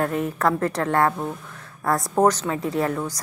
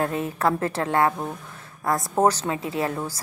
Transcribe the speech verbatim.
computer lab, sports material,